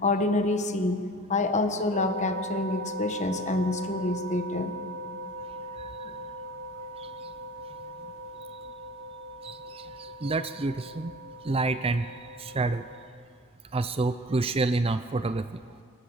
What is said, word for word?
ordinary scene. I also love capturing expressions and the stories they tell. That's beautiful. Light and shadow are so crucial in our photography.